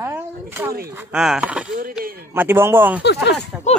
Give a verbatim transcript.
Ah, mati bongbong.